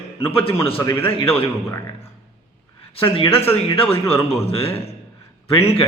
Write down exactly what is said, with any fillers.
முப்பத்தி மூணு சதவீத இடஒதுக்கீடு கொடுக்குறாங்க. சார் இந்த இடசதி இடஒதுக்கீடு வரும்போது பெண்கள்